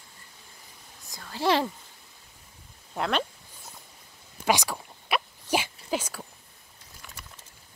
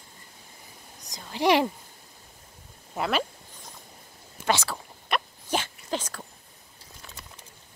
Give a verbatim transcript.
Sådan. Herman. Værsgo. Kom. Ja, værsgo.